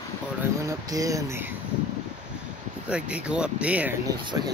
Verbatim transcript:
But I went up there and they, like they go up there and they freaking